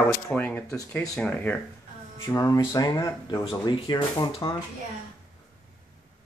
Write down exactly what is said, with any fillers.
I was pointing at this casing right here. Do you remember me saying that? There was a leak here at one time? Yeah.